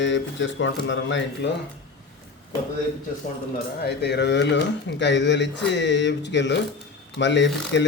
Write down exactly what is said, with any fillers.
వేయించేసుకుంటున్నారన్న ఇంట్లో కొత్తది వేయించేసుకుంటున్నారు. అయితే ఇరవై వేలు ఇంకా ఐదు వేలు ఇచ్చి వేయించుకెళ్ళు, మళ్ళీ వేయించుకెళ్ళి